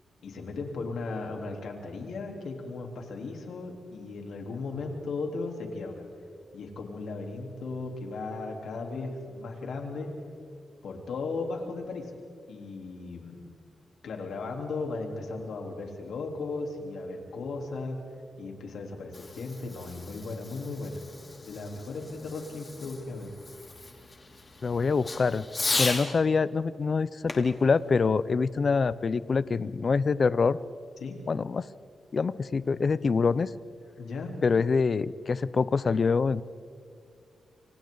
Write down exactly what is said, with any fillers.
y se meten por una, una alcantarilla que hay como unos pasadizos y en algún momento u otro se pierden. Y es como un laberinto que va cada vez más grande por todo bajo de París. Y claro, grabando van empezando a volverse locos y a ver cosas y empieza a desaparecer gente. No, es muy buena, muy muy buena. De las mejores de terror que he visto últimamente. Lo voy a buscar. Mira, no sabía, no, no he visto esa película, pero he visto una película que no es de terror. ¿Sí? Bueno, más, digamos que sí, es de tiburones, ¿ya? Pero es de que hace poco salió en